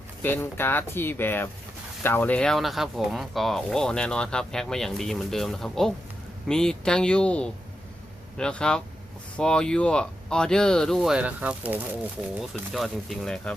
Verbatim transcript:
เป็นการ์ดที่แบบเก่าแล้วนะครับผมก็โอ้แน่นอนครับแพ็คมาอย่างดีเหมือนเดิมนะครับโอ้มีจังยูนะครับ for your order ด้วยนะครับผมโอ้โหสุดยอดจริงๆเลยครับ